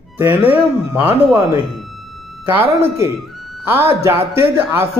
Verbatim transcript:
તેને માનવા નહીં, કારણ કે આ જાતે જ આંસુ